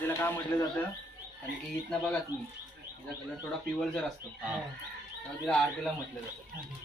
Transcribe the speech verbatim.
त्याला काय म्हटलं जातं कारण की इथनं बघा तुम्ही तिचा कलर थोडा पिवळसर असतो, तिला आरतीला म्हटलं जातं.